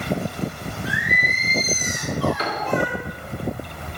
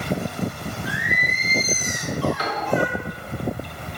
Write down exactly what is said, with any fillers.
(no speech)